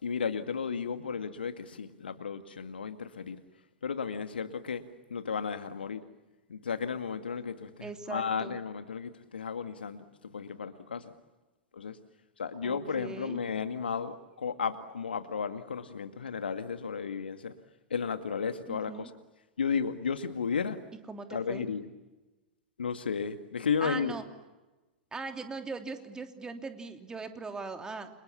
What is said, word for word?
Y mira, yo te lo digo por el hecho de que sí, la producción no va a interferir, pero también es cierto que no te van a dejar morir. O sea que en el momento en el que tú estés mal, en el Exacto. momento en el que tú estés agonizando, pues tú puedes ir para tu casa. Entonces, o sea, yo Ok. por ejemplo me he animado co- a, como a probar mis conocimientos generales de sobrevivencia en la naturaleza y toda la cosa. Ujú. Yo digo, yo si pudiera, ¿Y cómo te tal vez fue? iría. No sé, es que yo no... Ah, no. Ah, yo, no, yo, yo, yo, yo entendí, yo he probado. Ah,